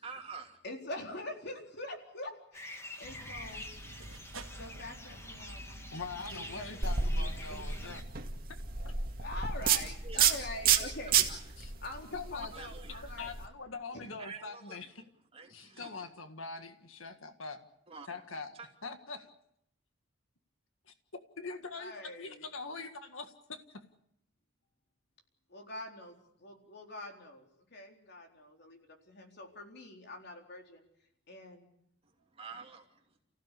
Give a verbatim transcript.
Uh-uh. And so, and so the fact that you know, well, I don't know what to talk about though. All right, all right, okay. I'm come on. I know the Holy Ghost stop me. Come on, somebody, shut up, Taka. You don't know who you talking about. Well, God knows. Well, well, God knows. Okay, God knows. I leave it up to Him. So for me, I'm not a virgin, and